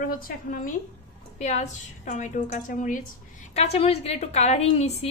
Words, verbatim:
হচ্ছে এখন আমি পেঁয়াজ, টমেটো, কাঁচামরিচ কাঁচামরিচ গুলো একটু কালারিং নিছি।